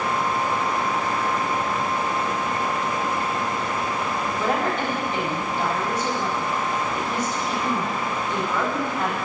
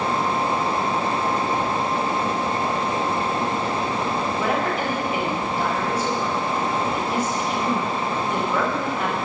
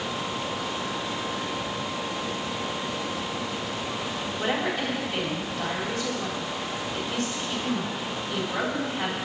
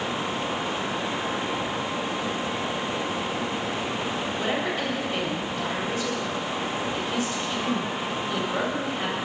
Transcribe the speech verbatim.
Whatever end of the bin, water is a water. If you keep in mind, the American have